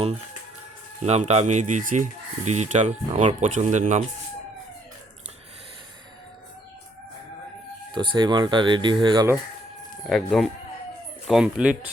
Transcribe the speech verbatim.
নামটা আমি দিয়েছি ডিজিটাল, আমার পছন্দের নাম। তো সেই মালটা রেডি হয়ে গেল, একদম কমপ্লিট।